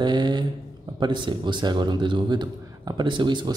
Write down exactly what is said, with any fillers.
Até aparecer, você agora é um desenvolvedor. Apareceu isso, você